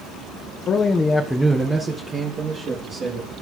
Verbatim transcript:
Early in the afternoon, a message came from the ship to say that